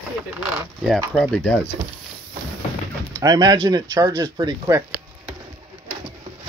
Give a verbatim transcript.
See if it will. Yeah, it probably does. I imagine it charges pretty quick.